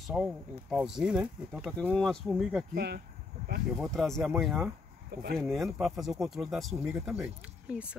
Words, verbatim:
Só o, o pauzinho, né? Então tá tendo umas formigas aqui. Tá. Eu vou trazer amanhã o veneno para fazer o controle das formigas também. Isso.